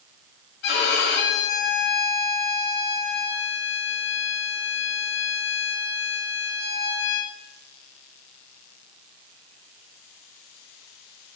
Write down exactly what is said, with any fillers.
(no speech)